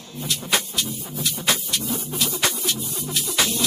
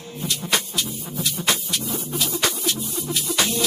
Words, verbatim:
(no speech)